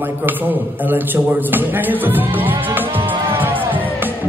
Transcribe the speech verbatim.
Microphone and let your words ring.